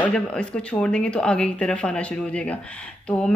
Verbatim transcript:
और जब इसको छोड़ देंगे तो आगे की तरफ आना शुरू हो जाएगा। तो